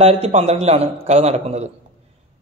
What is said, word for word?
രണ്ടായിരത്തി പന്ത്രണ്ടിലാണ് കഥ നടക്കുന്നത്.